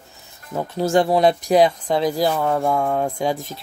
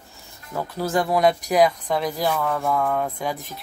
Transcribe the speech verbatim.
Donc nous avons la pierre, ça veut dire, euh, bah, c'est la difficulté.